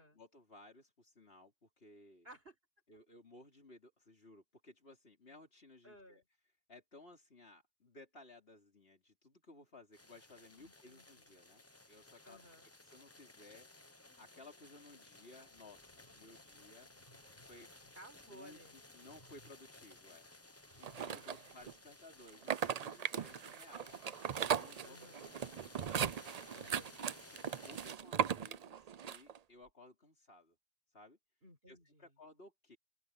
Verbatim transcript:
Boto vários, por sinal, porque eu, eu morro de medo, assim, juro. Porque, tipo assim, minha rotina, gente, Hã. é, é tão assim, ah, detalhadazinha de tudo que eu vou fazer, que eu gosto de fazer mil coisas no dia, né? Eu sou aquela pessoa Aham. que se eu não fizer aquela coisa no dia, nossa, meu dia foi Acabou ali. muito, não foi produtivo, é. Então eu boto vários despertadores. Não sei se você é real. Então, toda vez que eu conseguir, eu acordo cansado, sabe? Eu sempre Entendi. acordo ok.